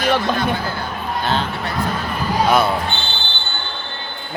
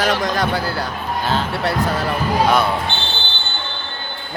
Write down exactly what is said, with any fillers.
Alam mo nga ba nila? Ha? Depensa na lang. Oo.